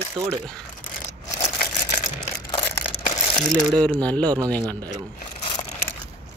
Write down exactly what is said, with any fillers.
തോട് ഇതിലെവിടെ ഒരു നല്ല ഒരെണ്ണം ഞാൻ കണ്ടായിരുന്നു.